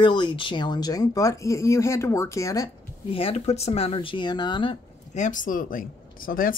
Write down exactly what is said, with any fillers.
really challenging, but you, you had to work at it. You had to put some energy in on it. Absolutely. So that's